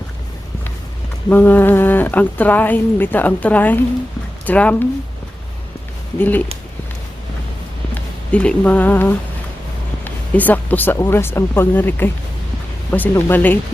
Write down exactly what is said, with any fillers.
Mga ang train, bita ang train, tram, dili dili ma isakto sa oras ang pangarikay. Basin og balay.